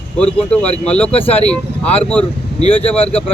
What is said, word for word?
కోరుకుంటూ వారికి మళ్ళొకసారి ఆర్మూర్ నియోజకవర్గ